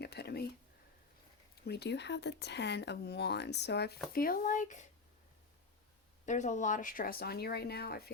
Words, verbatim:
epitome. We do have the Ten of Wands, so I feel like there's a lot of stress on you right now. I feel